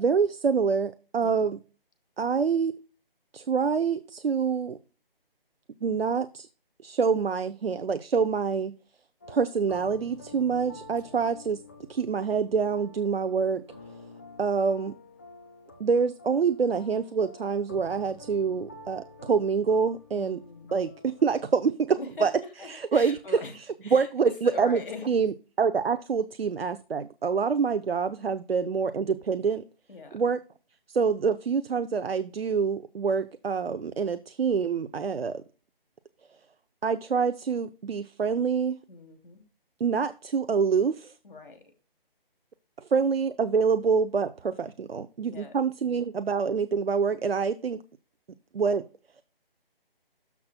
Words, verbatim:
Very similar. Um, I try to not show my hand, like show my personality too much. I try to s- keep my head down, do my work. Um, there's only been a handful of times where I had to uh, commingle and like not commingle, but like Right. work with, with on a Right. team or the actual team aspect. A lot of my jobs have been more independent Yeah. work. So the few times that I do work um, in a team, I, uh, I try to be friendly, Mhm. not too aloof, Right. friendly, available, but professional. You can Yes. come to me about anything about work, and I think what